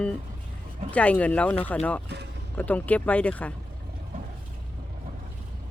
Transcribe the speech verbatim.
จ่ายเงินแล้วเนาะค่ะเนาะก็ต้องเก็บไว้เด้อค่ะ